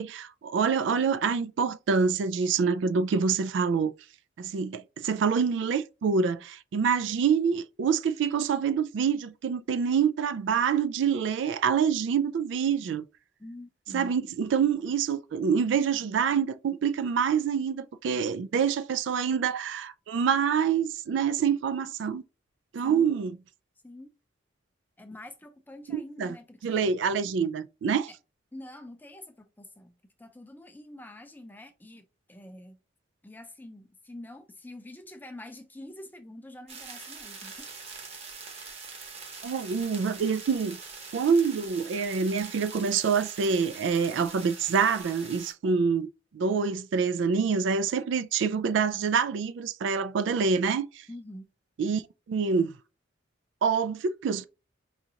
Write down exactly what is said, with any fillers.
Olha olha a importância disso, né, que do que você falou. Assim, eh, você falou em leitura, imagine os que ficam só vendo vídeo, porque não tem nem o trabalho de ler a legenda do vídeo, Uhum. sabe. En então isso, em vez de ajudar, ainda complica mais ainda, porque deixa a pessoa ainda mais, né, sem informação. Então, Sim, é mais preocupante ainda, né, de porque ler a legenda, né. é, não, não tem essa preocupação, porque tá tudo no em imagem, né, e, eh, e assim, se não se o vídeo tiver mais de quinze segundos, já não interessa mesmo. É, e va e assim, quando, eh, minha filha começou a ser, eh, alfabetizada, isso com dois, três aninhos, aí eu sempre tive o cuidado de dar livros para ela poder ler, né. Uhum. E e óbvio que os